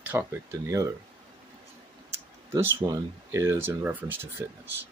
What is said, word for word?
topic than the other. This one is in reference to fitness.